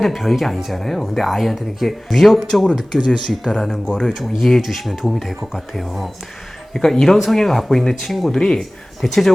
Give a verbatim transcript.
별게 아니잖아요. 근데 아이한테는 이게 위협적으로 느껴질 수 있다는 거를 좀 이해해 주시면 도움이 될 것 같아요. 그러니까 이런 성향을 갖고 있는 친구들이 대체적으로